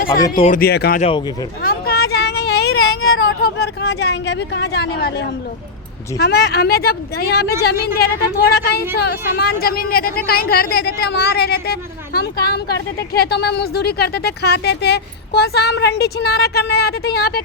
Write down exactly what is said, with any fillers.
अभी तोड़ दिया है, कहाँ जाओगे फिर? हम कहाँ जाएंगे, यहीं रहेंगे रोडों पर, कहाँ जाएंगे, अभी कहाँ जाने वाले हम लोग। हमें हमें जब यहाँ पे जमीन दे देते, थोड़ा कहीं सामान जमीन दे देते, कहीं घर दे देते, वहाँ रह लेते, हम काम करते थे, खेतों में मजदूरी करते थे, खाते थे। कौन सा हम रंडी छिनारा करने जाते थे यहाँ पे?